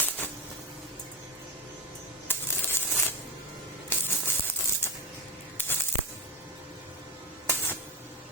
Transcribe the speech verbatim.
(no speech)